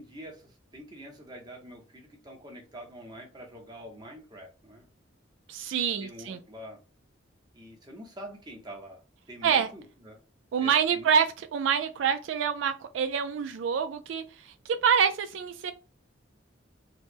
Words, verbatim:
dia tem crianças da idade do meu filho que estão conectadas online para jogar o Minecraft, não é? Sim, tem um sim. Lá, e você não sabe quem está lá. Tem é, muito, né? o, é, Minecraft, o Minecraft ele é, uma, ele é um jogo que, que parece assim ser